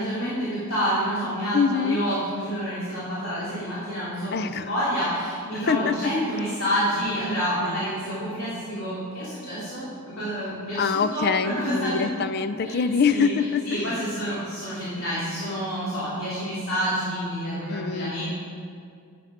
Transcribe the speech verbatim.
leggermente più tardi, non so, mi alzo alle Mh-mh. otto, mi sono iniziato a fatta dalle sei di mattina, non so con che Ecco. voglia, mi trovo cento messaggi, allora magari iniziavo col finesco: "Che è successo? Che cosa vi è Ah, uscito?" okay, quindi direttamente chiedi Sì, sì, poi se sono se sono centinaia, se sono, non so, dieci messaggi li leggo Mh-mh. tranquillamente.